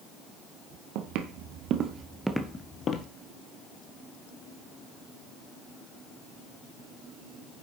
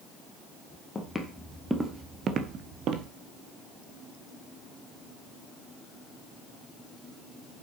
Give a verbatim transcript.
(no speech)